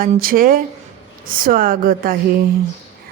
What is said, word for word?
चे स्वागत आहे.